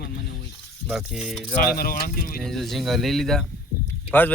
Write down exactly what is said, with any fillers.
બાકી જો ઝીંગા લઈ લીધા.